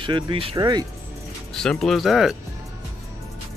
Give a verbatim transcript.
should be straight. Simple as that.